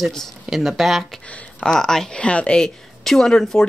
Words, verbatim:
It's in the back. Uh, I have a two hundred forty